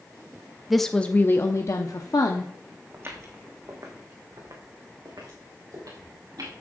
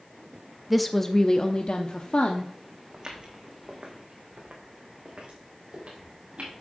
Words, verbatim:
This was really only done for fun.